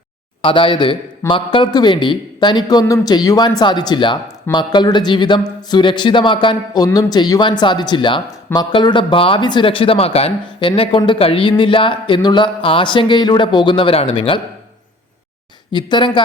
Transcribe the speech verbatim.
അതായത് മക്കൾക്ക് വേണ്ടി തനിക്കൊന്നും ചെയ്യുവാൻ സാധിച്ചില്ല, മക്കളുടെ ജീവിതം സുരക്ഷിതമാക്കാൻ ഒന്നും ചെയ്യുവാൻ സാധിച്ചില്ല, മക്കളുടെ ഭാവി സുരക്ഷിതമാക്കാൻ എന്നെ കൊണ്ട് കഴിയുന്നില്ല എന്നുള്ള ആശങ്കയിലൂടെ പോകുന്നവരാണ് നിങ്ങൾ. ഇത്തരം